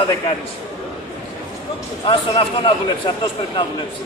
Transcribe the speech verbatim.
Δεν κάνεις. Άστον αυτό να δουλέψει, αυτός πρέπει να δουλέψει.